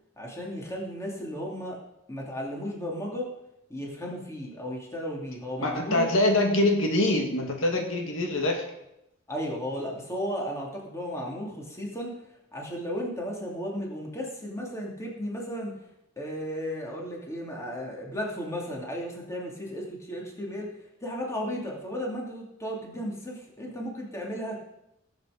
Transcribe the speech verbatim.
عشان يخلي الناس اللي هم ما اتعلموش برمجه يفهموا فيه او يشتغلوا بيه. هو ما انت معمول. هتلاقي ده الجيل الجديد، ما انت هتلاقي ده الجيل الجديد اللي داخل. ايوه هو لا، بس هو انا اعتقد هو معمول خصيصا عشان لو انت مثلا مبرمج ومكسل مثلا تبني مثلا آه، اقول لك ايه مع- بلاتفورم مثلا، عايز مثلا تعمل سي اس اس وتي اتش تي ام ال، دي حاجات عبيطه، فبدل ما انت تقعد تبنيها من الصفر انت ممكن تعملها